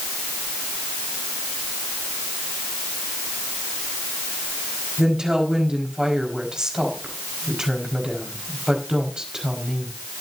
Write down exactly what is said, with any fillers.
Then tell wind and fire where to stop, returned Madame, but don't tell me.